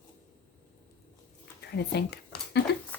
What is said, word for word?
Trying to think.